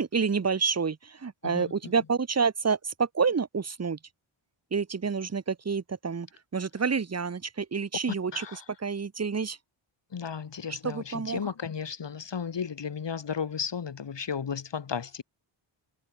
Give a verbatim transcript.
или небольшой, э, Мгм, у тебя мгм. получается спокойно уснуть? Или тебе нужны какие-то там, может, валерьяночка или чаечек успокоительный, Да, интересная чтобы очень помог? тема, конечно. На самом деле для меня здоровый сон- это вообще область фантастики.